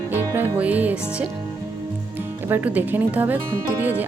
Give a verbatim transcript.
এই প্রায় হয়েই এসছে। এবার একটু দেখে নিতে হবে খুন্তি দিয়ে যে